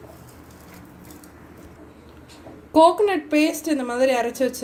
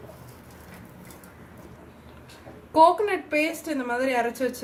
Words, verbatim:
coconut paste இந்த மாதிரி அரைச்சி வச்சு